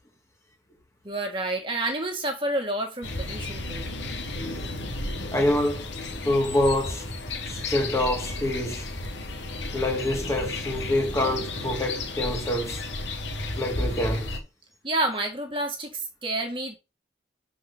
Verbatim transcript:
You are right. And animals suffer a lot from pollution too. Animal to birds, shed of species like this type they can't protect themselves like we can. Yeah, microplastics scare me